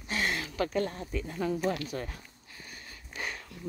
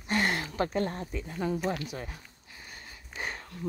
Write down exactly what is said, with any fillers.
Pagkalahati na ng buwan. So,